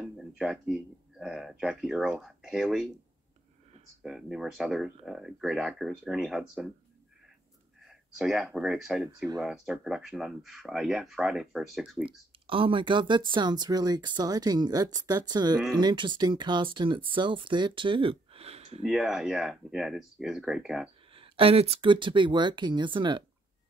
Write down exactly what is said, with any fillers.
and Jackie uh, Jackie Earle Haley, uh, numerous other uh, great actors, Ernie Hudson. So yeah, we're very excited to uh, start production on uh, yeah Friday for six weeks. Oh my God, that sounds really exciting. That's that's a, mm. an interesting cast in itself there too. Yeah, yeah, yeah. It is, it is a great cast, and it's good to be working, isn't it?